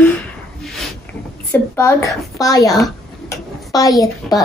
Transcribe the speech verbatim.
It's a bug fire. Fire bug.